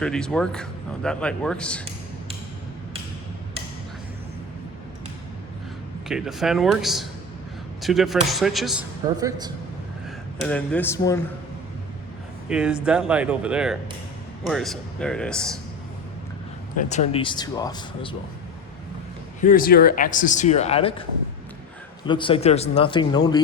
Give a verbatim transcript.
Sure these work. Oh, that light works. Okay, the fan works. Two different switches, perfect. And then this one is that light over there. Where is it? There it is. And turn these two off as well. Here's your access to your attic. Looks like there's nothing, no leaks.